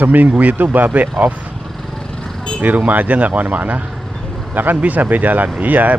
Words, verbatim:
seminggu itu Babe off di rumah aja, nggak kemana-mana. Lah kan bisa Be jalan. Iya,